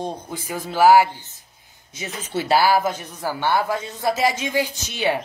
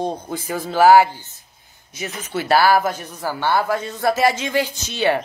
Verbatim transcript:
os seus milagres. Jesus cuidava, Jesus amava, Jesus até advertia.